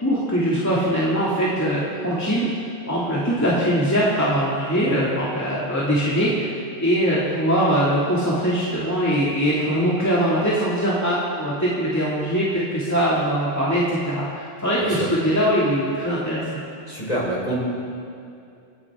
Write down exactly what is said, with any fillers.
pour que je sois finalement en fait euh, tranquille, entre toute l'après-midi après avoir mangé, euh, euh, déjeuner, et euh, pouvoir euh, me concentrer justement et, et être vraiment clair dans ma tête sans me dire ah, on va peut-être me déranger, peut-être que ça, on va en parler, et cetera. C'est vrai que ce côté-là, oui, il est très intéressant. Super, bah, com